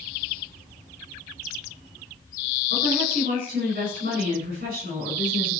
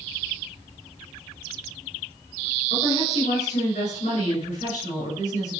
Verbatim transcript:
Or perhaps he wants to invest money in professional or business